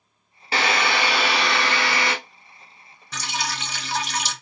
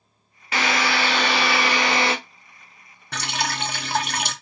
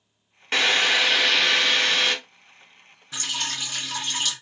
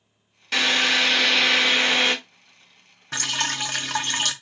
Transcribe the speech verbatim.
(no speech)